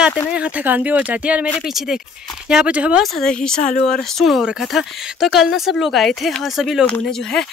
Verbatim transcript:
आते ना यहाँ थकान भी हो जाती है। और मेरे पीछे देख यहाँ पे जो है बहुत सारा ही सालों और सुन हो रखा था। तो कल ना सब लोग आए थे और सभी लोगों ने जो है